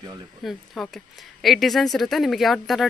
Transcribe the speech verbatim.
Purely okay eight designs ಇರುತ್ತೆ. ನಿಮಗೆ ಯಾವ ಥರ